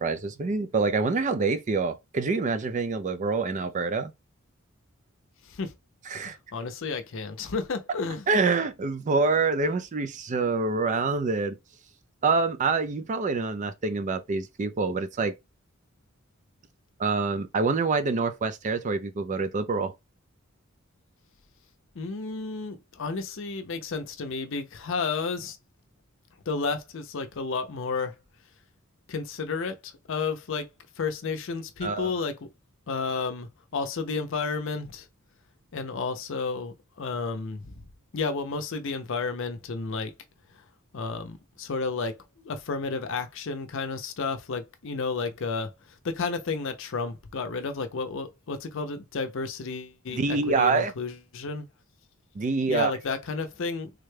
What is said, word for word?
surprises me. But like, I wonder how they feel. Could you imagine being a liberal in Alberta? Honestly, I can't. Poor, they must be surrounded. Um, I, you probably know nothing about these people, but it's like, um, I wonder why the Northwest Territory people voted Liberal. Mm, honestly, it makes sense to me because the left is like a lot more considerate of like First Nations people, uh, like um, also the environment, and also um, yeah, well, mostly the environment and like um, sort of like affirmative action kind of stuff, like you know, like uh, the kind of thing that Trump got rid of, like what, what what's it called? Diversity, D E I? Equity, and inclusion. D E I. Yeah, like that kind of thing.